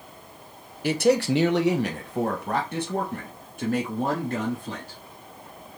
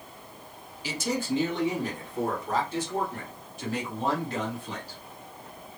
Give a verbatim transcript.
It takes nearly a minute for a practiced workman to make one gun flint.